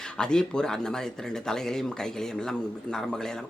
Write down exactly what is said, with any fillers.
அதே போல் அந்த மாதிரி ரெண்டு தலைகளையும் கைகளையும் எல்லாம் நரம்புகளை எல்லாம்